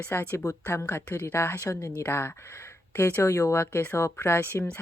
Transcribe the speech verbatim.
싸지 못함 같으리라 하셨느니라. 대저 여호와께서 브라심